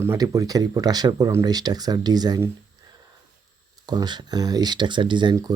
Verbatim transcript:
মাটি পরীক্ষার রিপোর্ট আসার পর আমরা স্ট্রাকচার ডিজাইন স্ট্রাকচার ডিজাইন করি।